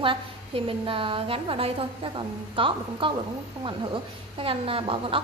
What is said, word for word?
ha, thì mình gắn vào đây thôi, chứ còn có mình cũng có được cũng không ảnh hưởng. Các anh bỏ con ốc